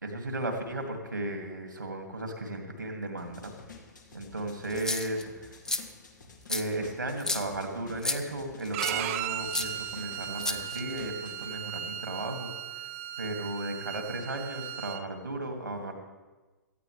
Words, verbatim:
Eso sí era la fija porque son cosas que siempre tienen demanda. Entonces, eh, este año trabajar duro en eso, el otro año pienso comenzar la maestría y de pronto mejorar mi trabajo, pero de cara a tres años trabajar duro, ahorrar